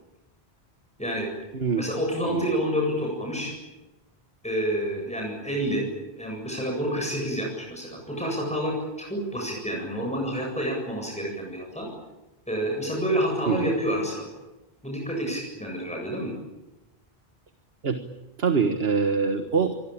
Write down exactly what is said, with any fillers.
Yani mesela Hımm. otuz altı ile on dördü toplamış. Eee, yani elli. Yani mesela bunu kırk sekiz yapmış mesela. Bu tarz hatalar çok basit yani. Normalde hayatta yapmaması gereken bir hata. Eee, mesela böyle Hı hatalar hı. yapıyor ara sıra. Bu dikkat eksikliklerinden herhâlde, değil mi? E, tabii, eee, o